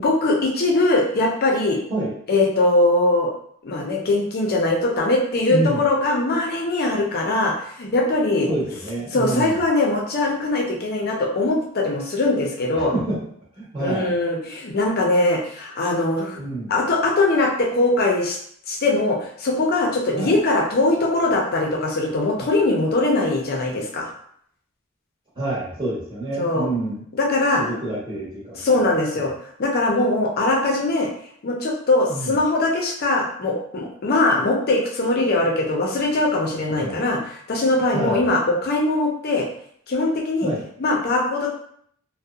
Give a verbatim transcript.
ごく一部、やっぱり、はい。えっと、まあね、現金じゃないとダメっていうとこうん。ろが稀にあるから、やっぱり、そうですよね。そう、財布うん。はね、持ち歩かないといけないなと思ったりもするんですけど、うはい。ーん、なんかね、あの、ふうん。あと後になって後悔ししても、そこがちょっとはい。家から遠いところだったりとかすると、もう取りに戻れないじゃないですか。はい、そうですよね。うそん。う。だから続くだけで時間かそうなんですよ。かるし。だからもう、あらかじめ、もうちょっとスマうん。ホだけしか、もう、まあ、持っていくつもりではあるけど、忘れちゃうかもしれないかはい。ら、私の場合もうはい。今、お買い物って、基本的に、はい。まあ、バーコード